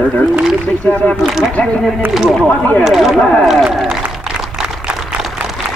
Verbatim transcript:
thirteen sixty-seven, protecting the neutral, Javier Lopez.